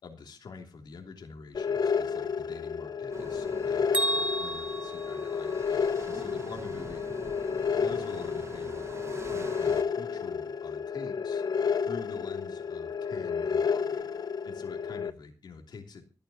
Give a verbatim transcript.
of the strife of the younger generations is like the dating market is so bad. So the probability holds a lot of cultural uh, takes through the lens of Ken, and, and so it kind of like, you know, takes it